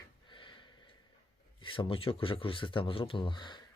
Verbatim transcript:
І самочок уже коли система зроблена,